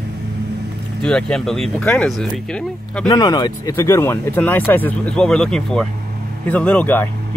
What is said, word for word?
Dude, I can't believe it. What kind is it? Are you kidding me? How big? No, no, no. It's it's a good one. It's a nice size. It's, it's what we're looking for. He's a little guy.